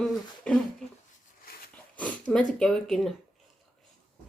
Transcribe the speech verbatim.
แม่จะเก็บไว้กินนะ